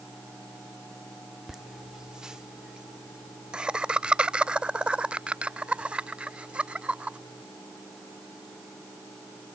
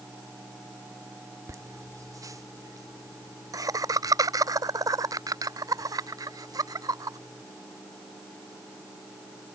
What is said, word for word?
(no speech)